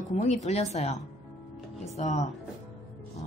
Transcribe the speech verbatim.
구멍이 뚫렸어요. 그래서